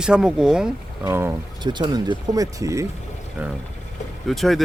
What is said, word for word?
삼오공 어, 제 차는 이제 포매틱. 어, 요 차에